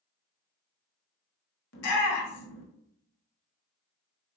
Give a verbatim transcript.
Death!